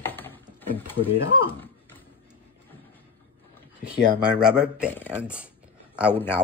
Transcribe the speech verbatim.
and put it on. So here are my rubber bands. I will now